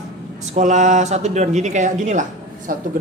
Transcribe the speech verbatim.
sekolah satu dan gini kayak gini lah, satu